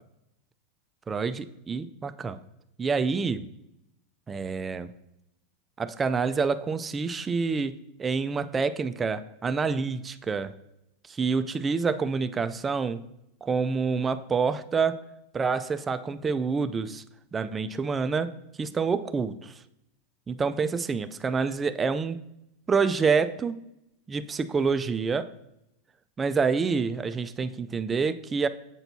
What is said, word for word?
Freud e Lacan. E aí, é, a psicanálise ela consiste em uma técnica analítica que utiliza a comunicação como uma porta para acessar conteúdos da mente humana que estão ocultos. Então, pensa assim, a psicanálise é um projeto de psicologia, mas aí a gente tem que entender que a